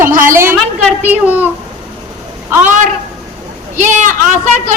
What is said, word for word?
संभाले। नमन करती हूँ और ये आशा कर